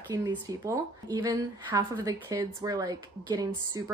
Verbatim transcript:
these people. Even half of the kids were like getting super